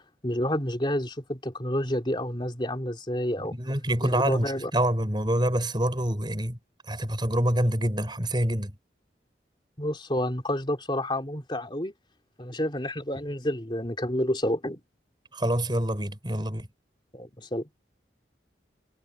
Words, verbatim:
مش الواحد مش جاهز يشوف التكنولوجيا دي او الناس دي عاملة ازاي، او ممكن يكون الموضوع عقله ده مش يبقى. مستوعب الموضوع ده، بس برضه يعني هتبقى تجربة جامدة جدا وحماسية جدا. بص، هو النقاش ده بصراحة ممتع قوي، فانا شايف ان احنا بقى ننزل نكمله سوا. خلاص، يلا بينا يلا بينا. مثلا